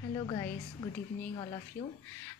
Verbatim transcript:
Hello guys, good evening all of you.